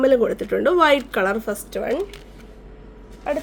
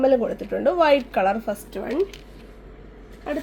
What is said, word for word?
കമ്മൽ കൊടുത്തിട്ടുണ്ട്. White colour first one.